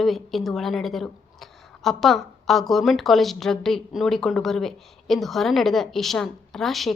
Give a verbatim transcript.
ಎಂದು ಒಳ ನಡೆದರು. ಅಪ್ಪ, ಆ ಗೌರ್ಮೆಂಟ್ ಕಾಲೇಜ್ ಡ್ರಗ್ ಡೀಲ್ ನೋಡಿಕೊಂಡು ಬರುವೆ ಎಂದು ಹೊರ ನಡೆದ ಇಶಾನ್ ರಾಜಶೇಖರ್